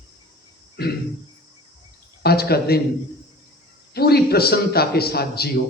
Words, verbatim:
आज का दिन पूरी प्रसन्नता के साथ जियो।